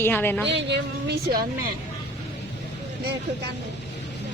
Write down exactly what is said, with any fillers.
ดีค่ะเลยเนาะนี่ยังมีเสือแม่นี่คือกัน